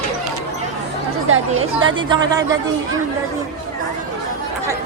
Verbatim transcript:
Si Daddy. Si Daddy, doon kay Daddy. Daddy.